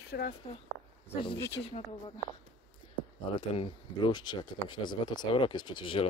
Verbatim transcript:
Pierwszy raz to też zwróciliśmy na to uwagę. Ale ten bluszcz, czy jak to tam się nazywa, to cały rok jest przecież zielony.